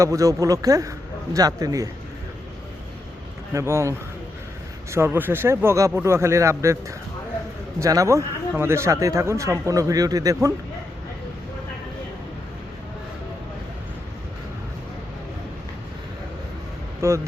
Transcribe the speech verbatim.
পুজো উপলক্ষে যাত্রী নিয়ে। এবং সর্বশেষে বগা পটুয়াখালীর আপডেট জানাবো, আমাদের সাথেই থাকুন, সম্পূর্ণ ভিডিওটি দেখুন। তো